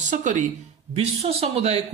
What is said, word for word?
କରି ବିଶ୍ୱ ସମୁଦାୟ